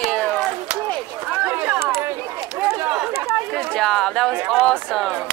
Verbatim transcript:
Good job. That was awesome.